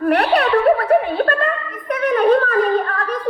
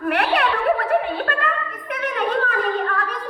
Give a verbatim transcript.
मैं कह दूंगी मुझे नहीं पता, इससे भी नहीं मानेंगे। आप इस